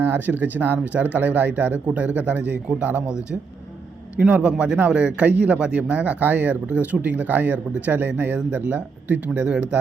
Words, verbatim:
அரசியல் கட்சின்னு ஆரம்பித்தார், தலைவர் ஆகிட்டார், கூட்டம் இருக்கத்தானே செய்யும், கூட்டம் அலமோதிச்சு. இன்னொரு பக்கம் பார்த்தீங்கன்னா அவர் கையில் பார்த்தீங்கன்னா காயம் ஏற்பட்டு ஷூட்டிங்கில் காயம் ஏற்பட்டுச்சா இல்லை என்ன எதுவும் தெரில, ட்ரீட்மெண்ட் எதுவும் எடுத்தார்.